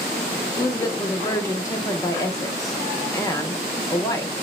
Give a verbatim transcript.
Elizabeth was a virgin tempered by Essex, Anne, a wife.